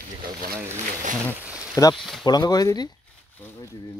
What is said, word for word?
ඒක බලන්න ඉන්න. එදා පොළඟ කොහෙද හිටියේ? පොළඟ හිටියේ